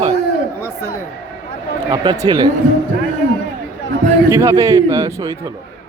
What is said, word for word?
আমার ছেলে। আপনার ছেলে কিভাবে শহীদ হলো?